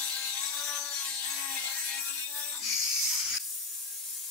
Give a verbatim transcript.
(no speech)